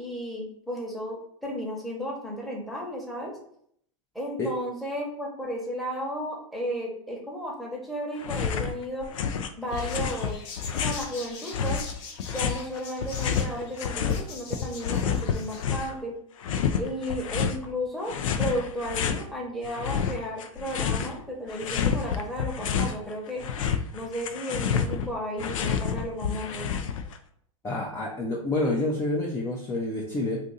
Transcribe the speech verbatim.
y pues eso termina siendo bastante rentable, ¿sabes? Eh, Entonces, pues por ese lado eh, es como bastante chévere y por ahí se han ido varios, como la juventud, pues, ya no solamente son creadores de contenido, sino que también lo consumen bastante. Y, e incluso producto a ello han llegado a crear programas de televisión como La Casa de los Famosos. Creo que, no sé si en México hay La Casa de los Famosos. Ah, ah, no, bueno, yo no soy de México, soy de Chile.